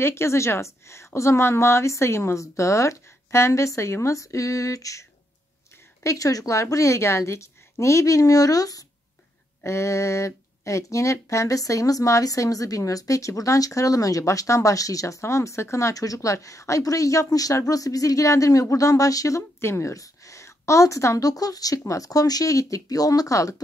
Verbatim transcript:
Direkt yazacağız. O zaman mavi sayımız dört, pembe sayımız üç. Peki çocuklar, buraya geldik. Neyi bilmiyoruz? Ee, evet, yine pembe sayımız mavi sayımızı bilmiyoruz. Peki buradan çıkaralım önce. Baştan başlayacağız, tamam mı? Sakın ha çocuklar, ay burayı yapmışlar, burası bizi ilgilendirmiyor, buradan başlayalım demiyoruz. altıdan dokuz çıkmaz. Komşuya gittik, bir onluk aldık.